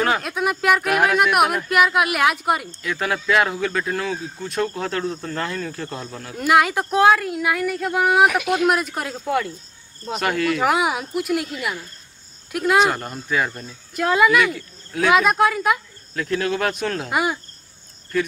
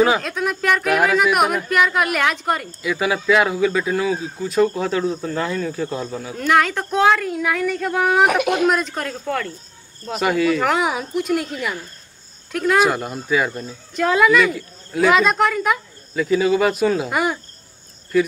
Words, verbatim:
इतना प्यार करे ना तो हम प्यार कर ले आज करी। इतना प्यार हो गेल बेटे नु कि कुछो कहत अडू त नाही नहीं के कहल बनत नहीं तो करी नहीं नहीं के बनना तो कोर्ट मैरिज करे के पड़ी बस। सही हां हम कुछ नहीं की जाना ठीक ना। चलो हम तैयार बने चलो नहीं वादा करी त। लेकिन एगो बात सुन ल हां फिर